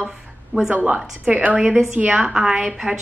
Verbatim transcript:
was a lot. So earlier this year I purchased